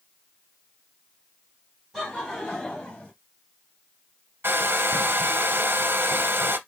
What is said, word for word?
(no speech)